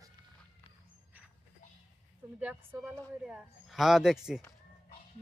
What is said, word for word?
তুমি দেখছো ভালো করে? হ্যাঁ দেখছি।